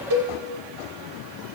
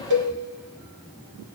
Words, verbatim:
(no speech)